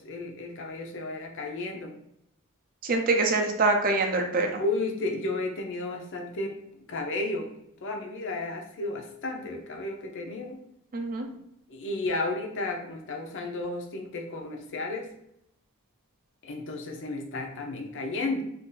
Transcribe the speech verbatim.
el, el cabello se vaya cayendo. Siente que se le está cayendo el pelo. Uy, te, yo he tenido bastante cabello. Toda mi vida ha sido bastante el cabello que he tenido. Uh-huh. Y ahorita, como está usando los tintes comerciales, entonces se me está también cayendo.